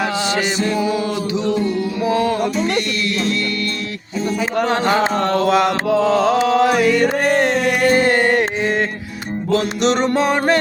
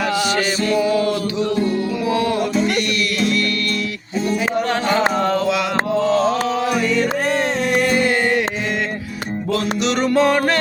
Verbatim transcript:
আসে মধুমতি হাওয়া বয় রে বন্ধুর মনে